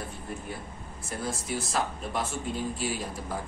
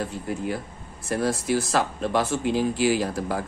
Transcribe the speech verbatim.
video, saya still sub lepas tu pinang gear yang terbakar.